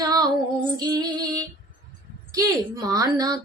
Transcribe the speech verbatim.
जाऊंगी कि माना